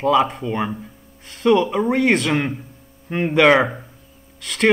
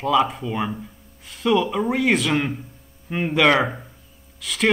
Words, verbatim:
platform. So a reason they're still